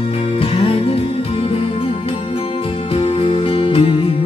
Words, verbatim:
가는 길에